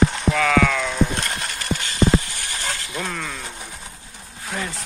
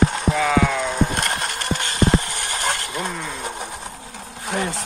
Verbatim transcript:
Wow. Mm.